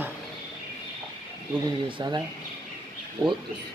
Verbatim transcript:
Bugün sana o